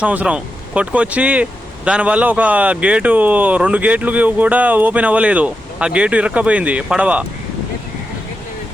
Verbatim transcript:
సంవత్సరం కొట్టుకొచ్చి దానివల్ల ఒక గేటు రెండు గేట్లు కూడా ఓపెన్ అవ్వలేదు, ఆ గేటు ఇరక్కపోయింది పడవ.